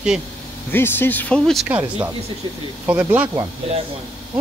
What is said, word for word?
This is for which car is that? For the black one? Black one.